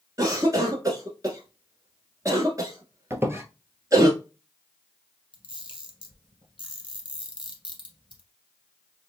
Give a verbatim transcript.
(no speech)